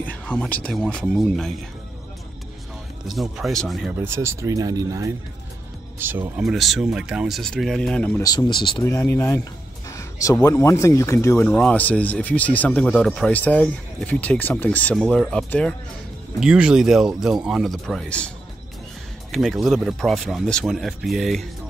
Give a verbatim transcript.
How much did they want for Moon Knight? There's no price on here, but it says three ninety-nine. So I'm gonna assume, like that one says three ninety-nine. I'm gonna assume this is three ninety-nine. So one, one thing you can do in Ross is if you see something without a price tag, if you take something similar up there, usually they'll they'll honor the price. You can make a little bit of profit on this one, F B A